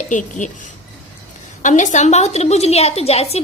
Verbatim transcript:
एक ये। हमने समबाहु त्रिभुज लिया तो जायसी